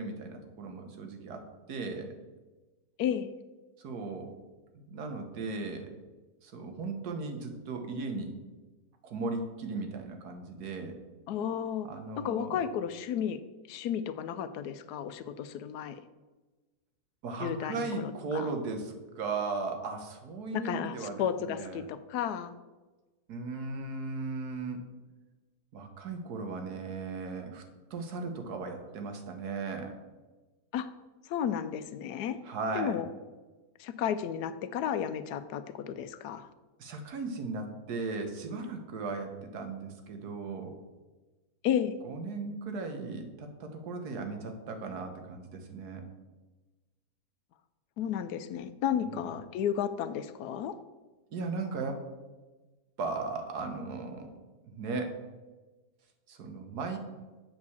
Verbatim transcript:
みたいなところも正直あって、ええ。そう、なので、そう、ほんとにずっと家にこもりっきりみたいな感じで、ああ、あなんか若いの頃趣味趣味とかなかったですか？お仕事する前。じゅうだいの若い頃とか。頃ですか。あ、そういう意味なんか、ではですスポーツが好きとね。か。うーん。若い頃はね、フットサルとかはやってましたね。あ、そうなんですね。ではい。も、社会人になってからは辞めちゃったってことですか？社会人になってしばらくはやってたんですけど、ええ。ごねんくらい経ったところで辞めちゃったかなって感じですね。そうなんですね。何かうん。理由があったんですか？いや、なんかやっぱ、あの、ね、その、まい